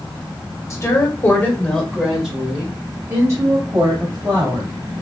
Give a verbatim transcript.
Stir a quart of milk gradually into a quart of flour.